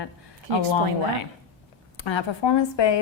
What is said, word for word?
Can you a long way. Uh, performance-based